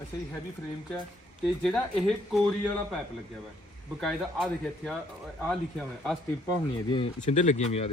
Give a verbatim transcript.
ਅੱਛਾ ਜੀ heavy frame ਚ ਤੇ ਜਿਹੜਾ ਇਹ ਕੋਰੀ ਵਾਲਾ ਪਾਈਪ ਲੱਗਿਆ ਵਾ ਬਕਾਇਦਾ ਆ ਦੇਖਿਆ ਇੱਥੇ ਆ ਲਿਖਿਆ ਹੋਇਆ ਆ ਸਟਿੱਪਾਂ ਹੋਣੀਆਂ ਇਹਦੀਆਂ ਸਿੰਦੇ ਲੱਗੀਆਂ ਵੀ ਆ